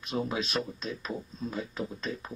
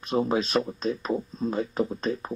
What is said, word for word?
សូមបីសុគតិភពបីទុគតិភព